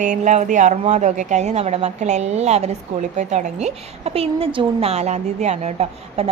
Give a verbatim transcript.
വേനലാവധി അറുമാദമൊക്കെ കഴിഞ്ഞ് നമ്മുടെ മക്കളെല്ലാവരും സ്കൂളിൽ പോയി തുടങ്ങി. അപ്പോൾ ഇന്ന് ജൂൺ നാലാം തീയതിയാണ് കേട്ടോ. അപ്പോൾ